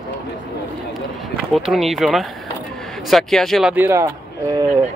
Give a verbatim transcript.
Outro nível, né? Isso aqui é a geladeira é,